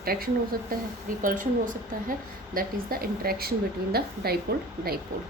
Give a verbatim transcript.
Attraction हो सकता है, रिपल्शन हो सकता है, that is the interaction between the dipole dipole.